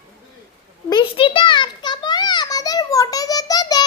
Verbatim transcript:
বৃষ্টিতে আটকা পড়ে আমাদের ভোটে যেতে